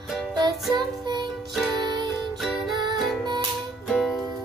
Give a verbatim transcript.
but something changed.